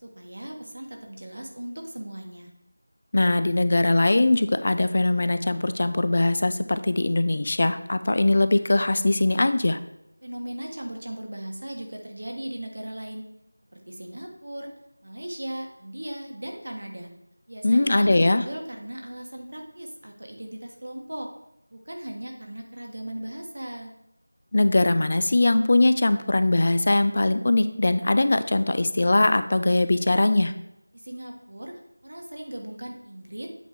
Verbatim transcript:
supaya pesan tetap jelas untuk semuanya. Nah, di negara lain juga ada fenomena campur-campur bahasa seperti di Indonesia, atau ini lebih ke khas di sini aja? Fenomena campur-campur bahasa juga terjadi di negara lain, seperti Singapura, Malaysia, India, dan Kanada. Hmm, Biasanya ada ya. muncul karena alasan praktis atau identitas kelompok, bukan hanya karena keragaman bahasa. Negara mana sih yang punya campuran bahasa yang paling unik dan ada nggak contoh istilah atau gaya bicaranya? Di Singapura, orang sering gabungkan Inggris